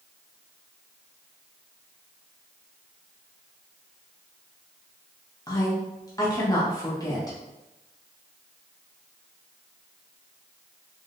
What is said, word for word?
I I cannot forget.